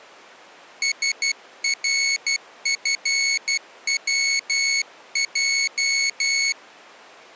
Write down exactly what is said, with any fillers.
(no speech)